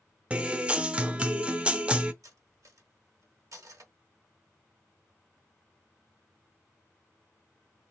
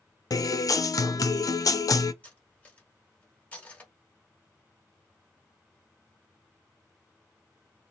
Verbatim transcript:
(no speech)